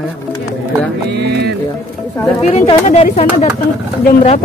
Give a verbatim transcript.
Tapi rencana dari sana datang jam berapa?